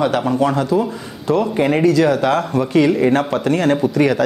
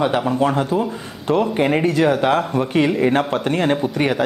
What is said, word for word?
હતા પણ કોણ હતું તો કેનેડી જે હતા વકીલ એના પત્ની અને પુત્રી હતા।